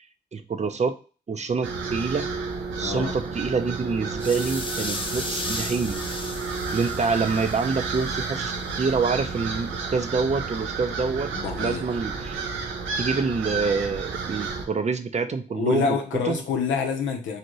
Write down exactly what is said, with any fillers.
الكراسات والشنط التقيلة، الشنطة التقيلة دي بالنسبة لي كانت بص جحيم. اللي انت لما يبقى عندك يوم فيه حصص كتيرة وعارف ان الأستاذ دوت والأستاذ دوت لازم تجيب ال- الكراريس بتاعتهم كلهم ولا والكراسي والكتب. كلها لازم انت